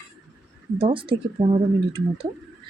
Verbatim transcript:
দশ থেকে পনেরো মিনিট মতো